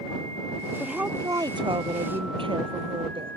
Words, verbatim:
But how could I tell that I didn't care for her a bit?